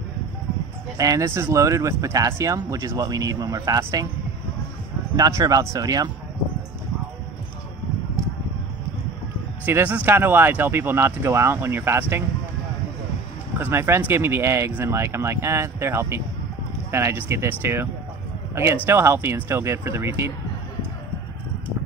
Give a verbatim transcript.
And this is loaded with potassium, which is what we need when we're fasting. Not sure about sodium. See, this is kind of why I tell people not to go out when you're fasting. Because my friends gave me the eggs and like, I'm like, eh, they're healthy. Then I just get this too. Again, still healthy and still good for the refeed.